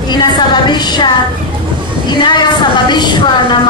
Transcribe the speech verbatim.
inasababisha inayosababishwa na